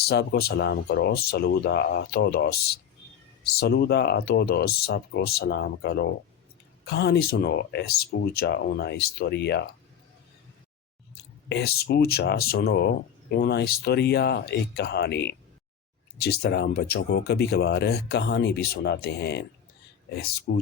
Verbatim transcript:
सबको सलाम करो, saluda a todos, saluda a todos, सबको सलाम करो. कहानी सुनो, escucha una historia. escucha सुनो una historia, एक कहानी. जिस तरह हम बच्चों को कभी कभार कहानी भी सुनाते हैं. escucha